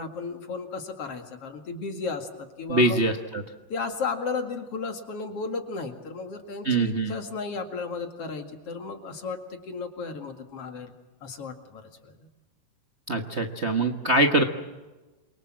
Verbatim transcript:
आपण फोन कसं करायचा? कारण ते बिझी असतात किंवा मग बिझी असतात. ते असं आपल्याला दिलखुलासपणे बोलत नाहीत. तर मग जर त्यांची हं, हं. इच्छाच नाही आपल्याला मदत करायची, तर मग असं वाटतं की नको यार मदत मागायला, असं वाटतं बऱ्याच वेळेला. अच्छा, अच्छा. मग काय करता